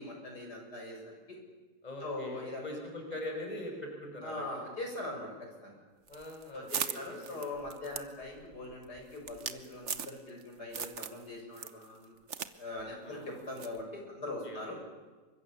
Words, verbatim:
Mutton ఇదంతా అయ్యేసరికి so, okay. ఇదంతా వెజిటబుల్ కర్రీ అనేది పెట్టుకుంటారు ఆ! అలాగా. చేస్తారనమాట ఖచ్చితంగా. సో, ఆహా! చేస్తారు. సో, మధ్యాహ్నం టైంకి, భోజనం టైంకి బంధుమిత్రులందరూ పిలుచుకుంటా ఈరోజు అన్నం చేసినోడు ఆహ్, అని అందరికి చెప్తాం కాబట్టి అందరూ ఓకే. వస్తారు. ఓకే.